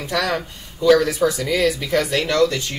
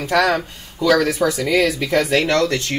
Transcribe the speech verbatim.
time, whoever this person is, because they know that you